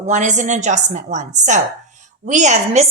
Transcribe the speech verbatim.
One is an adjustment one. So we have Miss